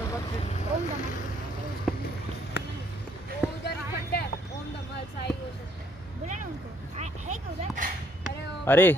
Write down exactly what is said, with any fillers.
अरे